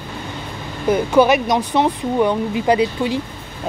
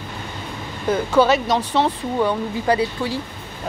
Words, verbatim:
euh, correct dans le sens où euh, on n'oublie pas d'être poli.